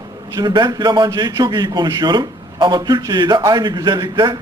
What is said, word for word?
Şimdi ben Flamanceyi çok iyi konuşuyorum ama Türkçeyi de aynı güzellikte